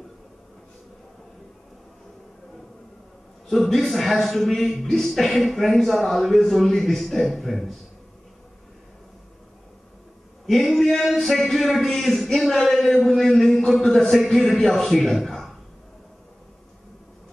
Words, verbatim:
So this has to be, distant friends are always only distant friends. Indian security is inalienably linked to the security of Sri Lanka.